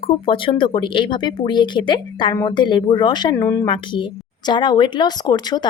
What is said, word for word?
খুব পছন্দ করি এইভাবে পুড়িয়ে খেতে, তার মধ্যে লেবুর রস আর নুন মাখিয়ে। যারা ওয়েট লস করছো